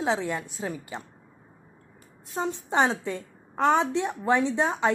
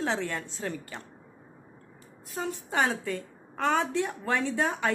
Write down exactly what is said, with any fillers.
അറിയാൻ ശ്രമിക്കാം. സംസ്ഥാനത്തെ ആദ്യ വനിതാ